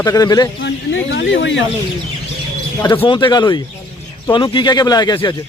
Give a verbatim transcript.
ਪਤਾ ਕਦੇ ਮਿਲੇ? ਨਹੀਂ, ਗੱਲ ਹੀ ਹੋਈ ਆ। ਅੱਛਾ, ਫੋਨ ਤੇ ਗੱਲ ਹੋਈ। ਤੁਹਾਨੂੰ ਕੀ ਕਹਿ ਕੇ ਬੁਲਾਇਆ ਗਿਆ ਸੀ ਅੱਜ?